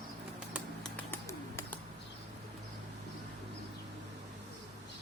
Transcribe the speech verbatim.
(no speech)